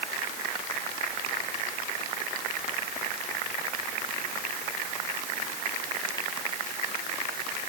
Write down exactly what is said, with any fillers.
(no speech)